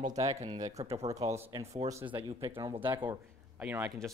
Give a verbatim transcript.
normal deck and the crypto protocols enforces that you picked a normal deck, or you know, I can just